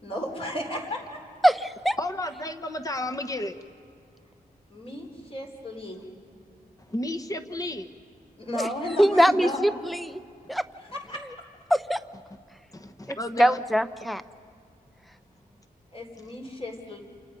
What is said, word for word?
Nope. Hold on, say it one more time. I'm gonna get it. Me Shipley. Me Shipley. No, not me Shipley. It's Doja Cat. It's me Shipley.